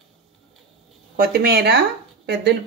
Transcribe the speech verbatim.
కొత్తిమీర, పెద్ద